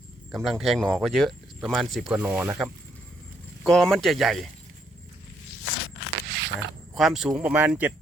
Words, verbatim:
กำลังแทงหน่อก็เยอะประมาณสิบกว่าหน่อนะครับกอมันจะใหญ่นะความสูงประมาณเจ็ด